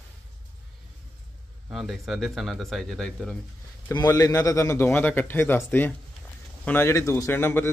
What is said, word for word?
हाँ देख सकते थना का साइज का इधर भी तो मुल इन्हों का तुहानूं दोवां दा इकट्ठा ही दसदे हैं। हुण आ जिहड़ी दूसरे नंबर